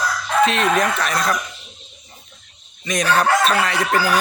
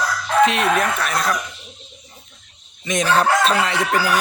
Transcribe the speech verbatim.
ที่เลี้ยงไก่นะครับนี่นะครับข้างในจะเป็นอย่างนี้